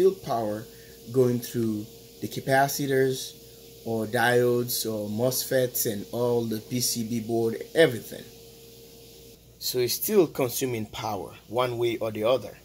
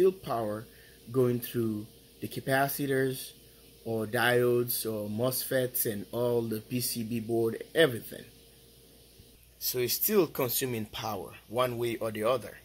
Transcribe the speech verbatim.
field power going through the capacitors or diodes or MOSFETs and all the P C B board, everything. So it's still consuming power one way or the other.